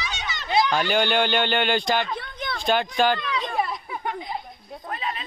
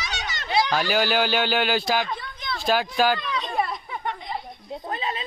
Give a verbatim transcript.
हाँ ले ले ले ले ले स्टार्ट स्टार्ट स्टार्ट